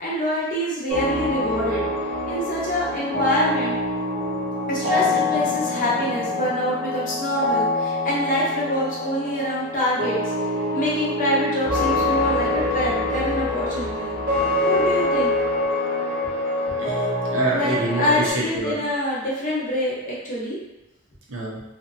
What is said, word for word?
and loyalty is rarely rewarded. In such an environment, stress replaces happiness, burnout becomes normal, and life revolves only around targets, making private job seems more like a trap than an opportunity. What do you think? I Like, really I see appreciate it in your a different way actually. uh,